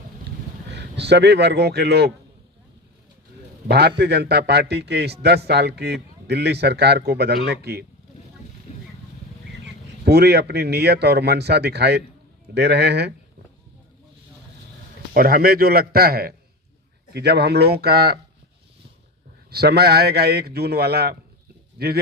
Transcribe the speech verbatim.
सभी वर्गों के लोग भारतीय जनता पार्टी के इस दस साल की दिल्ली सरकार को बदलने की पूरी अपनी नीयत और मनसा दिखाई दे रहे हैं। और हमें जो लगता है कि जब हम लोगों का समय आएगा एक जून वाला,